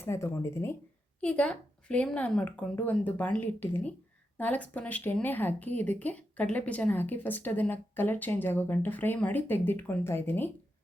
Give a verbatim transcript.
ರೈಸ್ನ ತೊಗೊಂಡಿದ್ದೀನಿ. ಈಗ ಫ್ಲೇಮ್ನ ಆನ್ ಮಾಡಿಕೊಂಡು ಒಂದು ಬಾಣಲಿ ಇಟ್ಟಿದ್ದೀನಿ. ನಾಲ್ಕು ಸ್ಪೂನಷ್ಟು ಎಣ್ಣೆ ಹಾಕಿ ಇದಕ್ಕೆ ಕಡಲೆ ಬೀಜನ ಹಾಕಿ ಫಸ್ಟ್ ಅದನ್ನು ಕಲರ್ ಚೇಂಜ್ ಆಗೋ ಗಂಟ ಫ್ರೈ ಮಾಡಿ ತೆಗೆದಿಟ್ಕೊಳ್ತಾ ಇದ್ದೀನಿ.